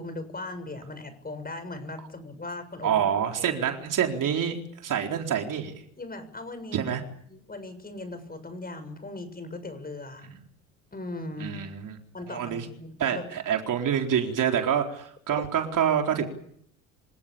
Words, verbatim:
มันดูกว้างเดียวมันแอบโกงได้เหมือนแบบสมมติว่าคนอ๋ออื่นเขาเส้นนั้นเส้นนี้ใส่นั่นใส่นี่ที่แบบเอาวันนี้ใช่ไหมกินวันนี้กินเย็นตาโฟต้มยำพรุ่งนี้กินก๋วยเตี๋ยวเรืออืมอืมวันต่อไปอันนี้แต่กินแอบโกงนิดนึงจริงๆใช่แต่ก็ก็ก็ก็ก็ถือ